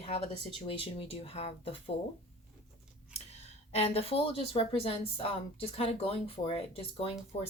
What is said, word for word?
have the situation, we do have the Fool. And the Fool just represents um, just kind of going for it, just going for